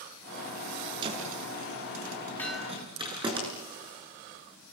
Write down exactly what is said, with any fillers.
(no speech)